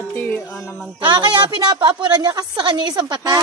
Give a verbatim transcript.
Ate, ah, naman talaga. Ah, kaya pinapaapuran niya kasi sa kanya isang patay.